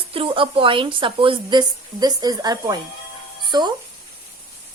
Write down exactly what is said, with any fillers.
through a point. Suppose this this is our point. So